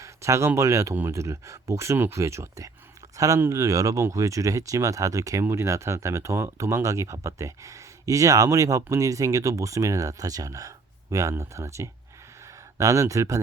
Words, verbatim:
작은 벌레와 동물들을 목숨을 구해주었대. 사람들도 여러 번 구해주려 했지만 다들 괴물이 나타났다며 도, 도망가기 바빴대. 이제 아무리 바쁜 일이 생겨도 모스맨은 나타나지 않아. 왜 안 나타나지? 나는 들판에